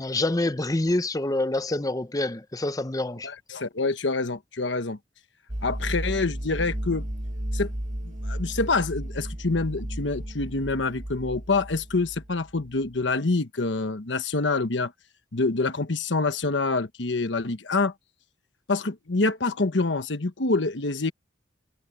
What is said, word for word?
n'a jamais brillé sur le- la scène européenne. Et ça, ça me dérange. C'est- Ouais, tu as raison, tu as raison. Après, je dirais que c'est, je sais pas, est-ce que tu, m'aimes- tu, m'aimes- tu es du même avis que moi ou pas? Est-ce que c'est pas la faute de, de la Ligue euh, nationale ou bien de, de la compétition nationale qui est la Ligue un? Parce qu'il n'y a pas de concurrence et du coup, les, les